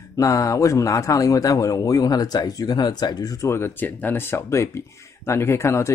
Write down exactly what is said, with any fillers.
那为什么拿它呢？因为待会儿呢我会用它的载具跟它的载具去做一个简单的小对比。那你就可以看到这